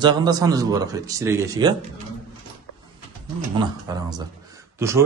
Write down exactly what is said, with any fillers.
Жағында саны жыл бар ақайды кішірек ешігі. Мұна қараңыздар.